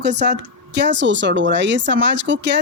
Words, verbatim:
के साथ क्या शोषण हो रहा है, ये समाज को क्या